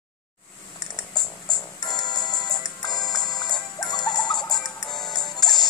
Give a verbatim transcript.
(no speech)